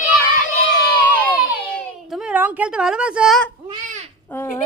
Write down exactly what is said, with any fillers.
তুমি রং খেলতে ভালোবাসো?